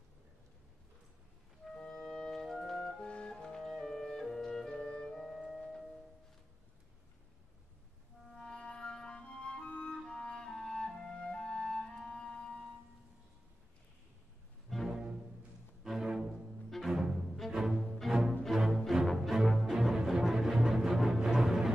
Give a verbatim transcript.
(no speech)